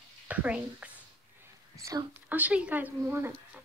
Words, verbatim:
pranks. So I'll show you guys one of them.